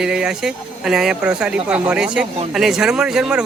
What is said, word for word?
રહ્યા છે અને અહીંયા પ્રસાદી પણ મળે છે અને ઝરમર ઝરમર